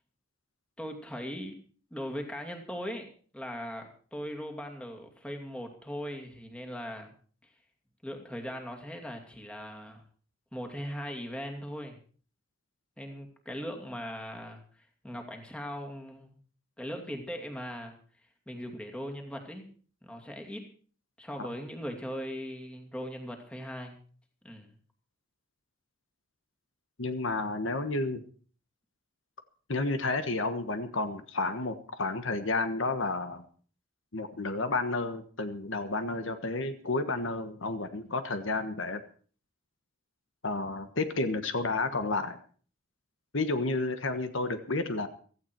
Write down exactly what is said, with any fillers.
Tôi thấy đối với cá nhân tôi ấy, là tôi roll ở phase một thôi, thì nên là lượng thời gian nó sẽ là chỉ là một hay hai event thôi, nên cái lượng mà ngọc ánh sao, cái lượng tiền tệ mà mình dùng để roll nhân vật ấy nó sẽ ít so với những người chơi roll nhân vật phase hai. Ừ. Nhưng mà nếu như nếu như thế thì ông vẫn còn khoảng một khoảng thời gian, đó là một nửa banner, từ đầu banner cho tới cuối banner, ông vẫn có thời gian để ờ, tiết kiệm được số đá còn lại. Ví dụ như theo như tôi được biết là